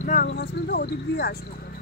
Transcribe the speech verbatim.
না, হসপিটালটা ওদিক দিয়ে আসবো।